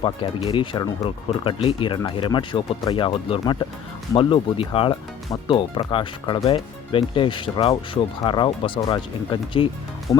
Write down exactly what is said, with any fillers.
ಕ್ಯಾಬಿಗೇರಿ, ಶರಣು ಹುರು ಹುರುಕಡ್ಲಿ, ಈರಣ್ಣ ಹಿರೇಮಠ್, ಶಿವಪುತ್ರಯ್ಯ ಹೊದ್ಲೂರ್ಮಠ್, ಮಲ್ಲು ಬುದಿಹಾಳ್ ಮತ್ತು ಪ್ರಕಾಶ್ ಕಳವೆ, ವೆಂಕಟೇಶ್ ರಾವ್, ಶೋಭಾರಾವ್, ಬಸವರಾಜ್ ಎಂಕಂಚಿ, ಉಮೇಶ್